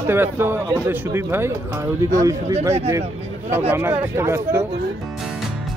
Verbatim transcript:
করতে ব্যস্ত আমাদের সুদীপ ভাই, আর ওদিকে ওই সুদীপ ভাই যে সব রান্না করতে ব্যস্ত।